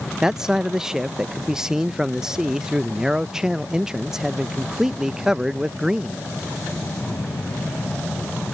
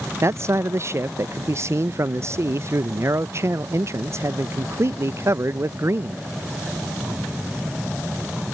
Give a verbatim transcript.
That side of the ship that could be seen from the sea through the narrow channel entrance had been completely covered with green.